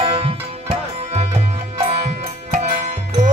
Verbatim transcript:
(no speech)